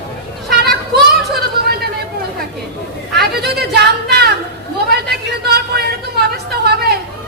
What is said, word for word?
সারাক্ষণ শুধু মোবাইলটা নিয়ে পড়ে থাকে। আগে যদি জানতাম মোবাইলটা কিনে দেওয়ার পর এরকম অবস্থা হবে